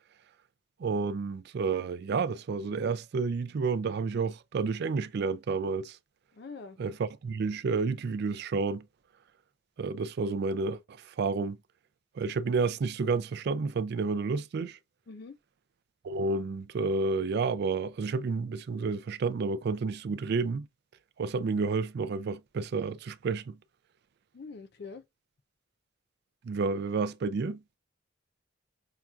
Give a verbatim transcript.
Und, äh, ja, das war so der erste YouTuber und da habe ich auch dadurch Englisch gelernt damals. Ah ja. Einfach durch, äh, YouTube-Videos schauen. Äh, das war so meine Erfahrung, weil ich habe ihn erst nicht so ganz verstanden, fand ihn einfach nur lustig. Mhm. Und, äh, ja, aber also ich habe ihn beziehungsweise verstanden, aber konnte nicht so gut reden. Aber es hat mir geholfen, auch einfach besser zu sprechen. Hm, okay. Wie war wie war es bei dir?